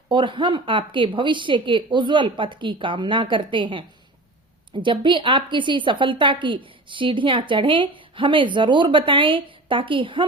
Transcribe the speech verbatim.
और हम आपके भविष्य के उज्जवल पथ की कामना करते हैं। जब भी आप किसी सफलता की सीढ़ियां चढ़ें, हमें जरूर बताएं ताकि हम